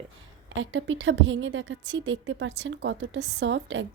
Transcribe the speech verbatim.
একটা পিঠা ভেঙে দেখাচ্ছি, দেখতে পাচ্ছেন কতটা সফট।